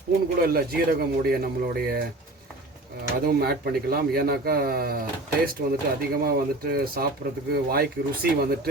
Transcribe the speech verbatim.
Spoon கூட இல்லை, ஜீரகம் உடைய நம்மளுடைய அதுவும் ஆட் பண்ணிக்கலாம். ஏன்னாக்கா டேஸ்ட் வந்துட்டு அதிகமாக வந்துட்டு சாப்பிட்றதுக்கு வாய்க்கு ருசி வந்துட்டு